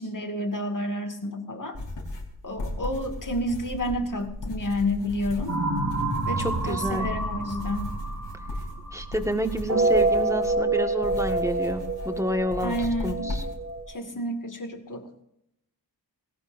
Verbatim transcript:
içindeydi dağlar arasında falan. O, o temizliği ben de tattım yani biliyorum. Ve çok da Çok güzel. severim o yüzden. İşte demek ki bizim sevgimiz aslında biraz oradan geliyor. Bu doğaya olan Aynen. tutkumuz. Kesinlikle çocukluk.